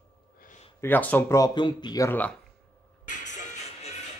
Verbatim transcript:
Raga, sono proprio un pirla.